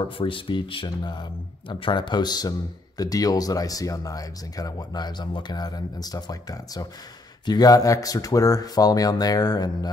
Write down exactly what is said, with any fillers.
free speech, and um, I'm trying to post some the deals that I see on knives and kind of what knives I'm looking at and, and stuff like that. So if you've got X or Twitter, follow me on there, and uh,